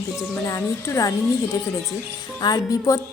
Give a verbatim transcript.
মানে আমি একটু রানিংই হেঁটে ফেলেছি। আর বিপদ